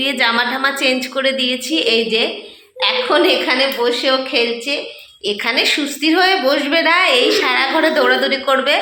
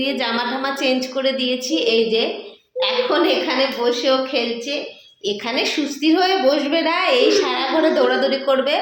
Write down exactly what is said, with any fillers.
দিয়ে জামা ঠামা চেঞ্জ করে দিয়েছি। এই যে এখন এখানে বসেও খেলছে। এখানে সুস্থির হয়ে বসবে না, এই সারা ঘরে দৌড়াদৌড়ি করবে।